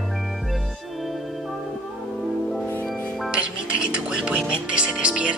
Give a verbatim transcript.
Permite que tu cuerpo y mente se despierten.